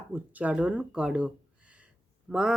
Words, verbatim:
উচ্চারণ করো। মা